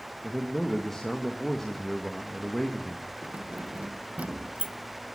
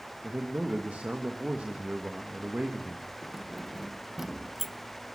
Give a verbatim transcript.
I didn't know there was the sound of voices nearby on awakening.